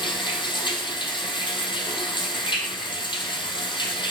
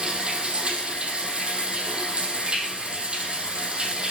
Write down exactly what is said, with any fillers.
(no speech)